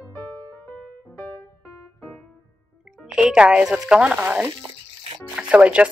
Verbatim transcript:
Hey guys, what's going on? So I just